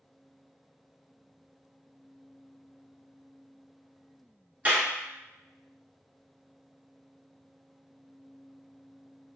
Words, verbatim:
(no speech)